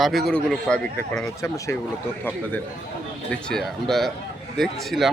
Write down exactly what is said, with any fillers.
গাভী গরুগুলো প্রায় বিক্রি করা হচ্ছে, আমরা সেইগুলো তথ্য আপনাদের দিচ্ছি। আমরা দেখছিলাম